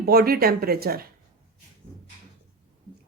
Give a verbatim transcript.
body temperature.